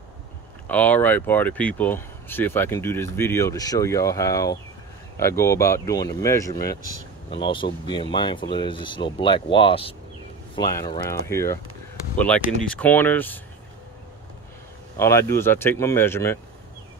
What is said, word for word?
All right, party people, see if I can do this video to show y'all how I go about doing the measurements, and also being mindful that there's this little black wasp flying around here. But like in these corners, all I do is I take my measurement,